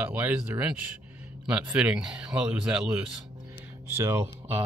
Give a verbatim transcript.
Why is the wrench not fitting? Well, it was that loose. So uh,